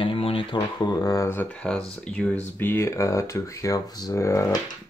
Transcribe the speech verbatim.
Any monitor who, uh, that has U S B uh, to have the